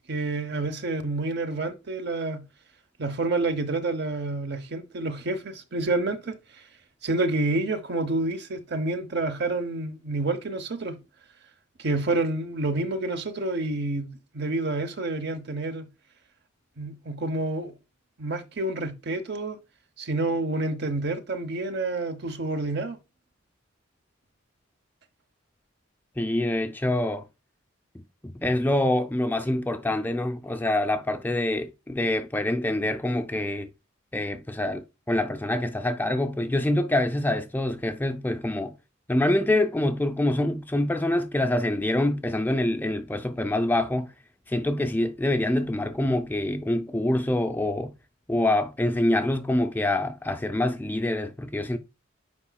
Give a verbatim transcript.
que a veces es muy enervante la, la forma en la que trata la, la gente, los jefes principalmente, siendo que ellos, como tú dices, también trabajaron igual que nosotros, que fueron lo mismo que nosotros y debido a eso deberían tener mm, como más que un respeto, sino un entender también a tu subordinado. Sí, de hecho, es lo, lo más importante, ¿no? O sea, la parte de, de poder entender como que, eh, pues, al- con la persona que estás a cargo, pues yo siento que a veces a estos jefes, pues, como, normalmente como tú, como son, son personas que las ascendieron empezando en el, en el puesto, pues, más bajo, siento que sí deberían de tomar como que un curso o, o a enseñarlos como que a, a ser más líderes, porque yo siento